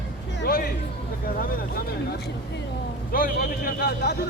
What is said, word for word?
Roy, roy, body shot,